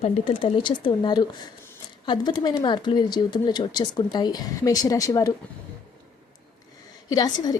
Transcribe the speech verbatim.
పండితులు తెలియచేస్తూ ఉన్నారు. అద్భుతమైన మార్పులు వీరి జీవితంలో చోటు చేసుకుంటాయి. మేషరాశి వారు, ఈ రాశి వారికి